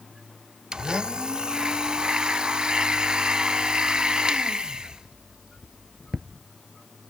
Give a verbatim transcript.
(no speech)